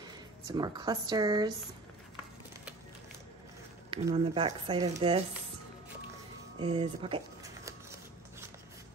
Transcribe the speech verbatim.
Some more clusters. And on the back side of this is a pocket.